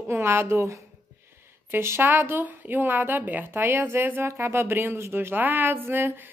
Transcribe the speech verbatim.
um lado fechado e um lado aberto. Aí, às vezes, eu acabo abrindo os dois lados, né?